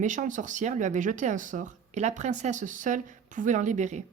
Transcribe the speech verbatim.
méchante sorcière lui avait jeté un sort, et la princesse seule pouvait l'en libérer.